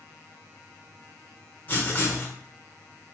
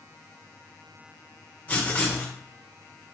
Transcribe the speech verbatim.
(no speech)